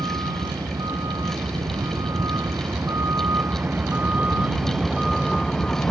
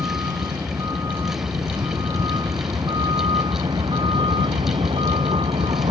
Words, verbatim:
(no speech)